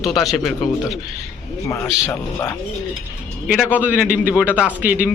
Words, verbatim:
তোতা শেপের কবুতর মাশাআল্লাহ। এটা কতদিনে ডিম দিব? এটা তো আজকেই ডিম